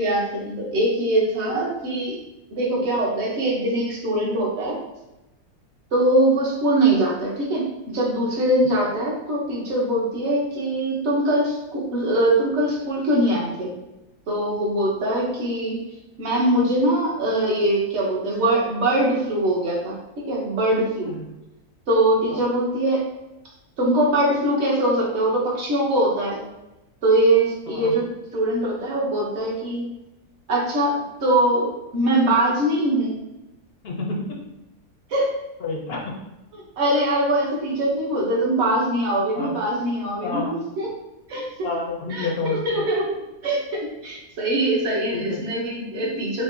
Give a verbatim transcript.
यार तो एक ये था कि देखो क्या होता है कि एक दिन एक स्टूडेंट होता है, तो वो स्कूल नहीं जाता है, ठीक है। जब दूसरे दिन जाता है तो टीचर बोलती है कि तुम कल स्कूल अ, तुम कल स्कूल क्यों नहीं आए थे। तो वो बोलता है कि मैम मुझे ना अ, ये क्या बोलते हैं, बर्ड फ्लू हो गया था, ठीक है, बर्ड फ्लू। तो टीचर बोलती है तुमको बर्ड फ्लू कैसे हो सकता है, वो तो पक्षियों को होता है। तो ये ये जो स्टूडेंट होता है वो बोलता है कि अच्छा, तो मैं बाज नहीं हूँ। अरे यार वो ऐसे टीचर नहीं बोलते, तुम पास नहीं आओगे ना, हाँ पास नहीं आओगे ना। हाँ हाँ, ये समझ गया। सही है, सही है, ठीक है। इसमें भी टीचर